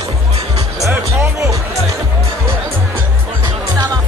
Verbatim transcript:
Hey, Congo!